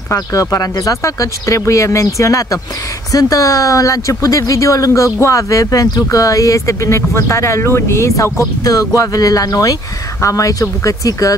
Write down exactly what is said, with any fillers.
Fac paranteza asta căci trebuie menționată. Sunt la început de video lângă goave pentru că este binecuvântarea lunii. S-au copt goavele la noi. Am aici o bucățică